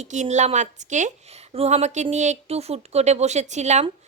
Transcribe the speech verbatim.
কিনলাম আজকে। রুহামাকে নিয়ে একটু ফুড কোর্টে বসেছিলাম,